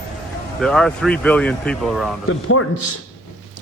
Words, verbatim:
There are three billion people around us. The importance